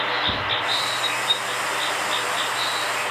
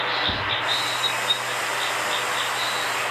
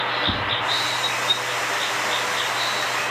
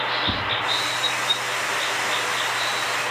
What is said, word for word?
(no speech)